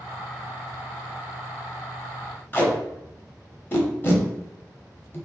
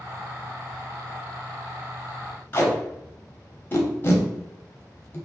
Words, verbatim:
(no speech)